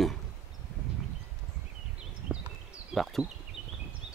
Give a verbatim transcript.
partout.